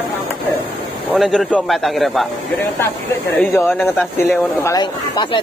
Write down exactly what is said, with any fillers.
Oh, nang jero dompet akhirnya, Pak. Jero ngetas cilik jare. Iya, nang ngetas cilik ngono paling pas